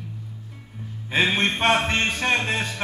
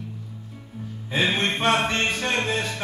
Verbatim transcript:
Es muy fácil ser descarado.